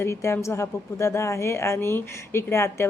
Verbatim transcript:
तर इथे आमचा हा पप्पू दादा आहे आणि इकडे आत्या